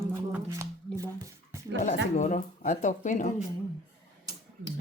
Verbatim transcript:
Di ba? Wala siguro. Ato, Queen, oh.